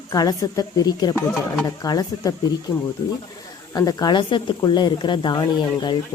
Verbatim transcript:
கலசத்தை பிரிக்கிற பூஜை. அந்த கலசத்தை பிரிக்கும் போது அந்த கலசத்துக்குள்ள இருக்கிற தானியங்கள்